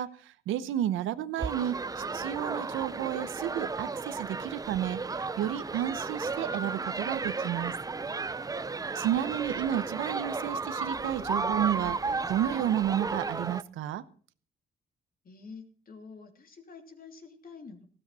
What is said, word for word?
レジに並ぶ前に必要な情報へすぐアクセスできるため、より安心して選ぶことができます。ちなみに今一番優先して知りたい情報にはどのようなものがありますか？えーっと、私が一番知りたいの